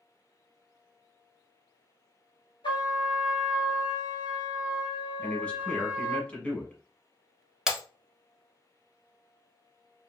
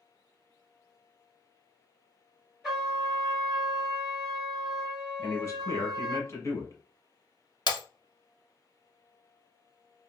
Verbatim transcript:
And it was clear he meant to do it.